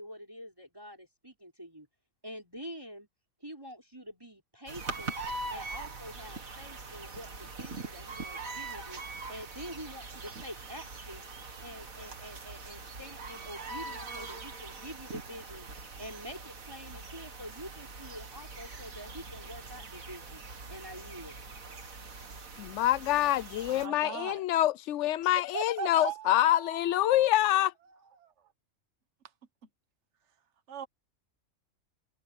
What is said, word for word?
what it is that God is speaking to you. And then he wants you to be patient and also have faith in what the things that he has given you. And then he wants you to take action and, and, and, and, and stand in obedience so that he can give you the vision and make it plain and clear so you can see it also so that he can work out the vision. And I yield. My God, you in my, my end notes. You in my end notes. Hallelujah. Oh.